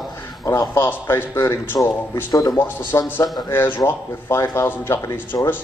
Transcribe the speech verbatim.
on our fast-paced birding tour. We stood and watched the sunset at Ayers Rock with five thousand Japanese tourists.